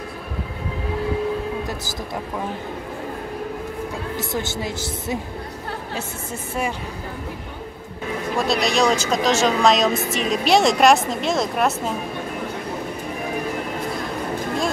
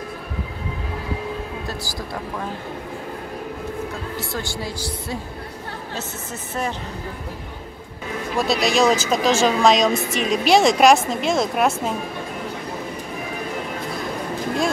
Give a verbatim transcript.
Вот это что такое? Как песочные часы. СССР. Вот эта елочка тоже в моем стиле. Белый, красный, белый, красный.